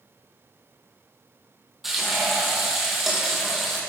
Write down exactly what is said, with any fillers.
(no speech)